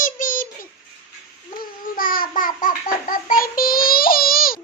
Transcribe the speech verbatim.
baby. Ba ba ba ba baby.